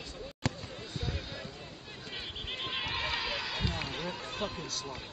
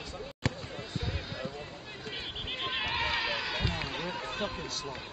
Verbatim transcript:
No, we're fucking slow.